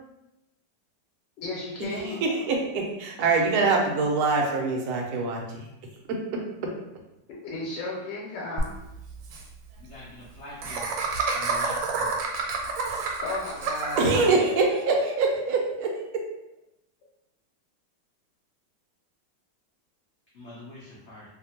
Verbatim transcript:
Yes, you can. Alright, you're gonna have to go live for me so I can watch it. It sure can, Kyle. You gotta get a flight there and then watch it. Oh my God. Mother Wishes party.